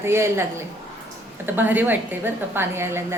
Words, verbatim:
यायला लागले आता भारी वाटतंय बरं का पाणी यायला लागलं